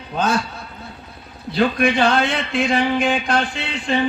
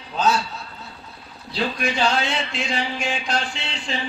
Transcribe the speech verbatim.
वाह। झुक जाए तिरंगे का शीश